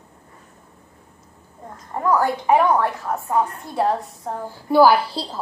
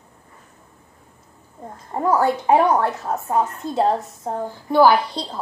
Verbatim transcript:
Yeah, I don't like I don't like hot sauce. He does, so. No, I hate hot